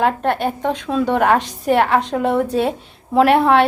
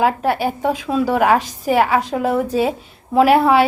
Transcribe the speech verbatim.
কালারটা এত সুন্দর আসছে আসলেও যে মনে হয়